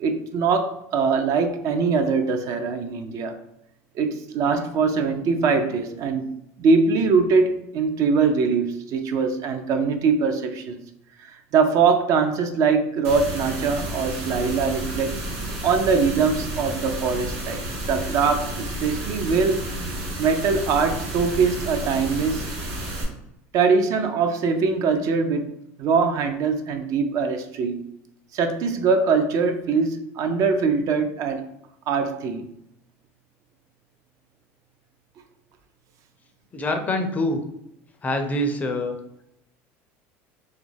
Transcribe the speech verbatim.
It's not uh, like any other Dasara in India. It's lasts for seventy-five days and deeply rooted in tribal beliefs, rituals, and community perceptions. The folk dances like Rod Nacha or Slaila reflect on the rhythms of the forest life. The crafts, especially well metal art, showcase a timeless tradition of shaping culture with raw handles and deep artistry. Chhattisgarh culture feels underfiltered and earthy. Jharkhand too has this uh,